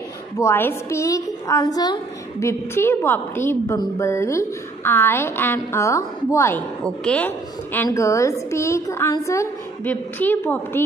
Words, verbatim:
Boys pig answer. Bippity boppity bumblebee, I am a boy. Okay. And girls pig answer. Bippity boppity